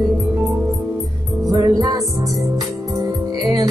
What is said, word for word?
We're lost in